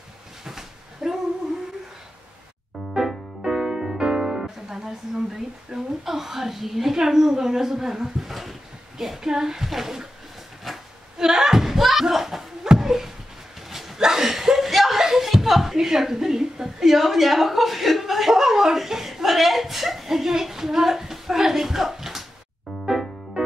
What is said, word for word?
Den er sånn bøyd fra henne. Å, herregud. Jeg klarer noen ganger å stå på henne. Ok, klar. Nei! Ja, men tenk på. Vi klarte det litt da. Ja, men jeg var kommet med meg. Å, var det ikke? Var rett. Ok, klar. Ferdig, kom.